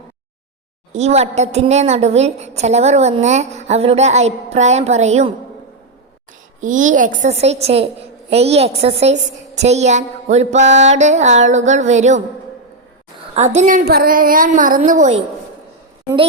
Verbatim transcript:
ഈ വട്ടത്തിൻ്റെ നടുവിൽ ചിലവർ വന്ന് അവരുടെ അഭിപ്രായം പറയും. ഈ എക്സസൈസ് ഈ എക്സസൈസ് ചെയ്യാൻ ഒരുപാട് ആളുകൾ വരും. അത് ഞാൻ പറയാൻ മറന്നുപോയി. എൻ്റെ